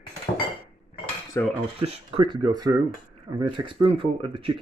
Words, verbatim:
So I'll just quickly go through. I'm going to take a spoonful of the chicken